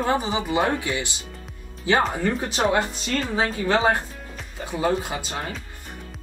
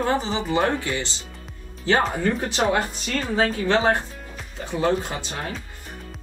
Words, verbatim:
dat dat leuk is. Ja, nu ik het zo echt zie, dan denk ik wel echt dat het echt leuk gaat zijn.